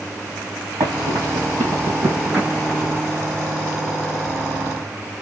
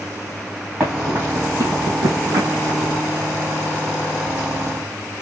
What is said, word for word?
(no speech)